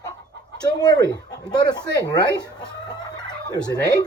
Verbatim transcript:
Don't worry about a thing, right? There's an egg.